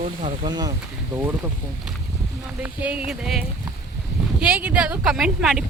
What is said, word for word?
ದೌಡ್ಕ phone ನೋಡಿ ಹೇಗಿದೆ ಹೇಗಿದೆ ಅದು ಕಮೆಂಟ್ ಮಾಡಿ.